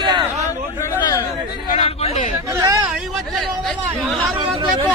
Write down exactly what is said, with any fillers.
ಐವತ್ತು